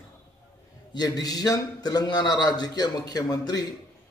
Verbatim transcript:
ये डिसीजन तेलंगाना राज्य के मुख्यमंत्री